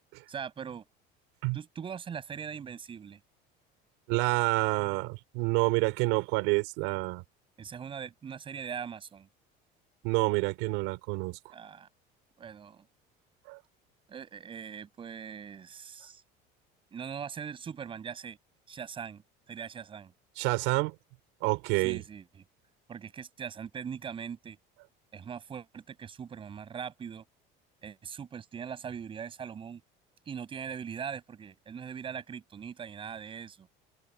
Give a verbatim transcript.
O sea, pero tú, tú conoces la serie de Invencible. La... No, mira que no, ¿cuál es la...? Esa es una, de, una serie de Amazon. No, mira que no la conozco. Ah, bueno, eh, eh, eh, pues no, no va a ser Superman, ya sé. Shazam, sería Shazam. Shazam, ok. Sí, sí, sí. Porque es que Shazam técnicamente es más fuerte que Superman, más rápido. Es super, tiene la sabiduría de Salomón y no tiene debilidades porque él no es débil a la kriptonita ni nada de eso.